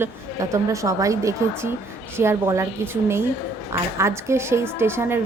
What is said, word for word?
তা তোমরা সবাই দেখেছি, সে আর বলার কিছু নেই। আর আজকে সেই স্টেশনের